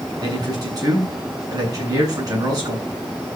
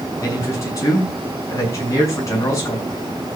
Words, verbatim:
nineteen fifty-two, and engineered for general scope.